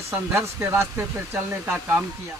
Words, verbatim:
संघर्ष के रास्ते पर चलने का काम किया।